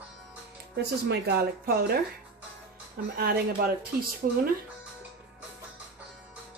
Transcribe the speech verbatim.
This is my garlic powder. I'm adding about a teaspoon.